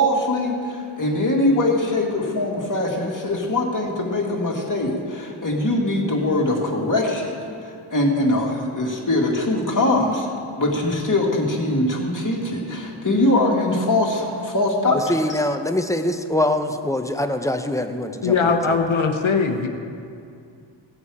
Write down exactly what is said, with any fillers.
falsely in any way, shape, or form or fashion. It's, it's one thing to make a mistake, and you need the word of correction, and, and uh, the spirit of truth comes, but you still continue to teach it. Then you are in false, false doctrine. See, now, let me say this. Well, well I know, Josh, you, have, you want to jump in. Yeah, I, I was going to say,